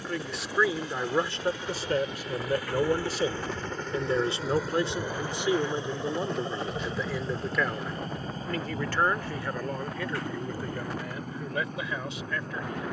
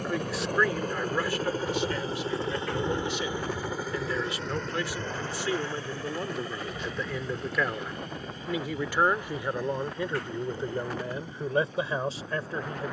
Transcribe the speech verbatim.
When you screamed, I rushed up the steps and met no one to save me, and there is no place of concealment in the lumber room at the end of the gallery. When he returned, he had a long interview with the young man who left the house after he had